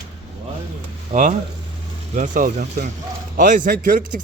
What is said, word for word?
Vay be. Aa, ben salacağım sana. Ay sen kör kütük